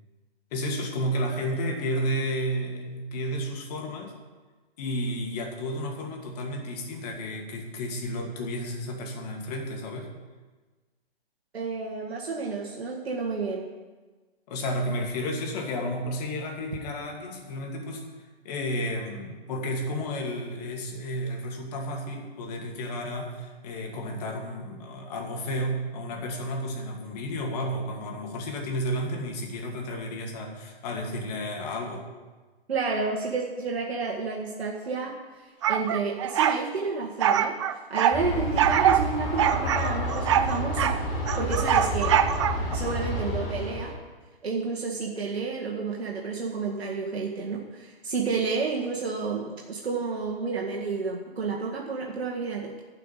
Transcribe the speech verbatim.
Es eso, es como que la gente pierde, pierde sus formas y, y actúa de una forma totalmente distinta que, que, que si lo tuvieses esa persona enfrente, ¿sabes? Eh, más o menos, no entiendo muy bien. O sea, lo que me refiero es eso, que a lo mejor se llega a criticar a alguien simplemente pues eh, porque es como el, es, eh, resulta fácil poder llegar a eh, comentar un- algo feo a una persona pues en algún vídeo o algo, cuando a lo mejor si la tienes delante ni siquiera te atreverías a, a decirle algo. Claro, sí que es, es verdad que la, la distancia entre... Sí, ahí tienes razón, ¿eh? A la hora de criticar es muy fácil criticar a una persona famosa porque sabes que seguramente no te lea e incluso si te lee, lo que imagínate, pero es un comentario hater, ¿no? Si te lee, incluso es como, mira, me ha leído, con la poca por- probabilidad de